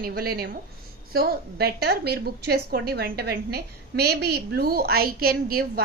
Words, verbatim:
ఇవ్వలేనేమో. So better మీరు book చేసుకోండి వెంట వెంటనే. Maybe blue I can give